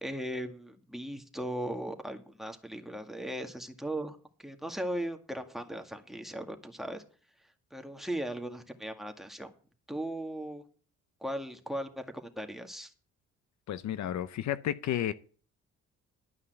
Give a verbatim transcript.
He visto algunas películas de esas y todo, aunque no soy un gran fan de la franquicia, bro, tú sabes, pero sí hay algunas que me llaman la atención. ¿Tú cuál, cuál me recomendarías? Pues mira, bro, fíjate que